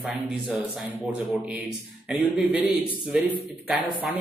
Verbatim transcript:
find these uh, signboards about AIDS, and you will be very, it's very it kind of funny